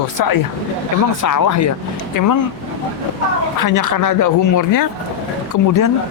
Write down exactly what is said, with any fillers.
dosa ya, emang salah ya, emang hanya karena ada humornya kemudian